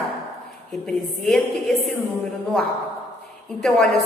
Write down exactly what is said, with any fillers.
Represente esse número no ábaco. Então, olha